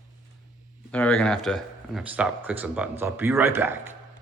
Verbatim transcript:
All right, we're gonna have to, I'm gonna have to stop, click some buttons. I'll be right back.